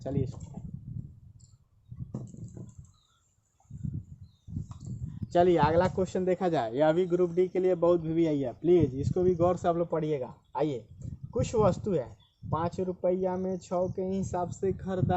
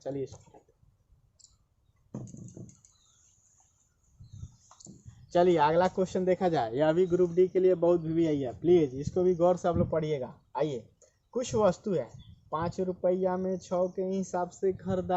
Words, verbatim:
चलिए चलिए अगला क्वेश्चन देखा जाए। यह भी ग्रुप डी के लिए बहुत भी आई है, प्लीज़ इसको भी गौर से आप लोग पढ़िएगा। आइए, कुछ वस्तु है पाँच रुपया में छः के हिसाब से खरीदा